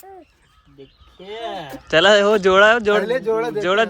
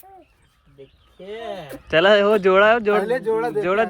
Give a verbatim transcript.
चला हो जोड़ा जोड़ा जोड़ा